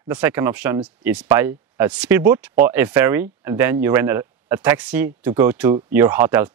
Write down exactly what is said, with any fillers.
The second option is by a speedboat or a ferry, and then you rent a, a taxi to go to your hotel.